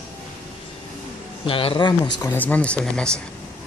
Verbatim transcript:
La agarramos con las manos en la masa.